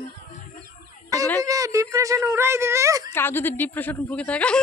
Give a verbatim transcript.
depression উড়াই দিবে, cow যদি ডিপ্রেশন ভুগে থাকে